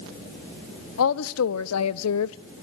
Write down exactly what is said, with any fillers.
All the stores, I observed,